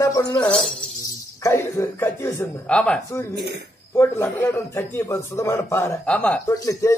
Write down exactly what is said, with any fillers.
என்ன பண்ண கையில கத்தி வச்சிருந்தேன். ஆமா சூரிய போட்டு லட்ட லட்டம் தட்டிய சுத்தமான பாறை. ஆமா தொட்டில